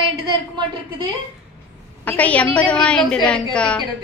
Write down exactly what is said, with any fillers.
வேண்டியதா இருக்கு மாட்டிருக்குது. அக்கா எண்பது ரூபாய் வேண்டியதாங்கக்கா.